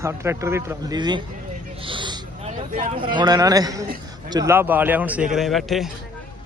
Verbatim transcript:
ਹਾਂ ਟਰੈਕਟਰ ਦੀ ਟਰਾਲੀ ਸੀ। ਹੁਣ ਇਹਨਾਂ ਨੇ ਚੁੱਲ੍ਹਾ ਬਾਲਿਆ, ਹੁਣ ਸੇਕ ਰਹੇ ਬੈਠੇ।